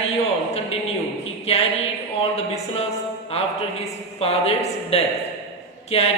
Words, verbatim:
carry on, continue. He carried on the business after his father's death. Carry